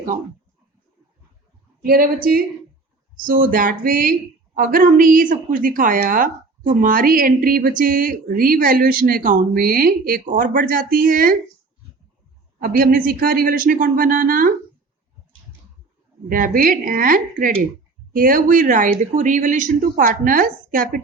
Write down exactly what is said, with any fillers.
Account. Clear है बच्चे? So that way अगर हमने ये सब कुछ दिखाया तो हमारी एंट्री बच्चे रीवैल्यूएशन अकाउंट में एक और बढ़ जाती है। अभी हमने सीखा revaluation account banana, debit and credit. Here we write, देखो रीवैल्यूएशन टू पार्टनर्स कैपिटल